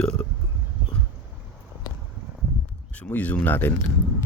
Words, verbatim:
Gusto mo i-zoom natin?